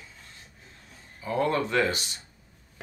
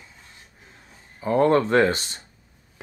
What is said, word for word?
All of this